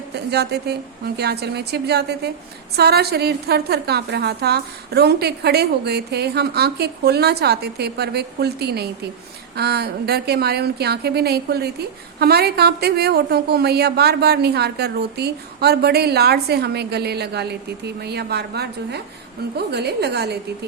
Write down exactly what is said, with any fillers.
जाते थे, उनके आंचल में छिप जाते थे। सारा शरीर थर थर कांप रहा था, रोंगटे खड़े हो गए थे। हम आंखें खोलना चाहते थे पर वे खुलती नहीं थी, डर के मारे उनकी आंखें भी नहीं खुल रही थी। हमारे कांपते हुए होठों को मैया बार बार निहार कर रोती और बड़े लाड से हमें गले लगा लेती थी। मैया बार बार जो है उनको गले लगा लेती थी।